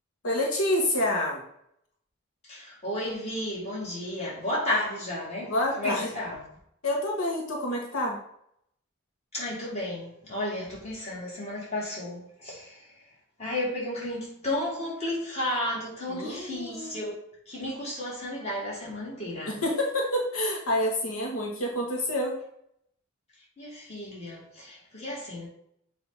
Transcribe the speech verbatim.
Oi, Letícia. Oi, Vi, bom dia. Boa tarde já, né? Boa Como é que você tarde. tá? Eu tô bem, e tu, como é que tá? Ai, tô bem. Olha, tô pensando, a semana que passou. Ai, eu peguei um cliente tão complicado, tão Hum. difícil, que me custou a sanidade a semana inteira. Ai, assim é ruim. O que aconteceu? Minha filha, porque assim,